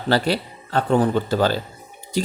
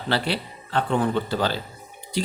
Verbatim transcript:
আপনাকে আক্রমণ করতে পারে।